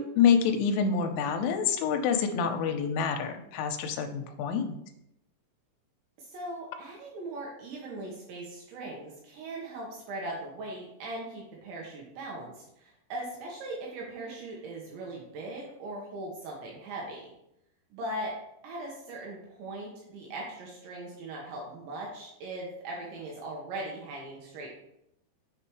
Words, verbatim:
make it even more balanced, or does it not really matter past a certain point? So, adding more evenly spaced strings can help spread out the weight and keep the parachute balanced, especially if your parachute is really big or holds something heavy. But at a certain point, the extra strings do not help much if everything is already hanging straight.